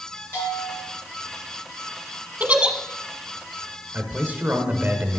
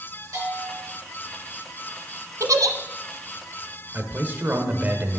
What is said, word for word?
I placed her on the bed and